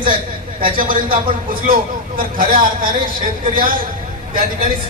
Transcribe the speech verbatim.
त्याच्यापर्यंत आपण पोहोचलो तर खऱ्या अर्थाने शेतकरी त्या ठिकाणी